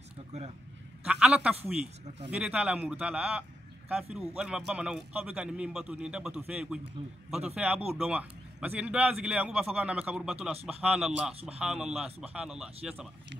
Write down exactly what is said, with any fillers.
ka ala ta fu ye bere ta la muru ta la kafiru walma bamanaw aw be kan min bato ni da bato fe ko bato fe abo donwa parce que ni do yazigile yangu ba faka na makaburu bato la subhanallah subhanallah subhanallah shiya saba